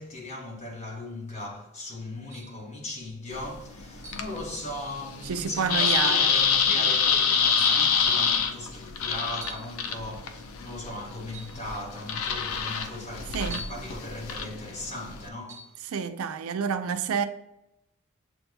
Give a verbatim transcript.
tiriamo per la lunga su un unico omicidio, non lo so, ci si può annoiare, una vittima molto strutturata, molto, non lo so, argomentata, molto fare sì. simpatico per renderla interessante, no? Sì, dai, allora una serie